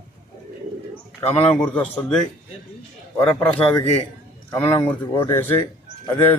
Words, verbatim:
కమలం గుర్తు వస్తుంది. వరప్రసాద్కి కమలం గుర్తు ఓటేసి అదే